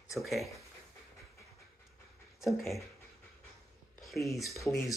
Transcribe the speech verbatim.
It's okay. It's okay. Please, please